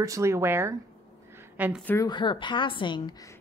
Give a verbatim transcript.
spiritually aware, and through her passing,